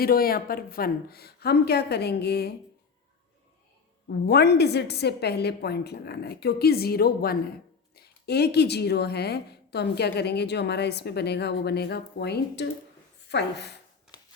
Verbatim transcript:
Zero यहाँ पर one. हम क्या करेंगे, वन डिजिट से पहले पॉइंट लगाना है क्योंकि ज़ीरो वन है, एक ही जीरो है, तो हम क्या करेंगे, जो हमारा इसमें बनेगा वो बनेगा पॉइंट फाइव।